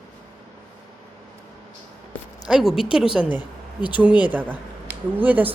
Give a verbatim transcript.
아이고 밑에로 썼네. 이 종이에다가 위에다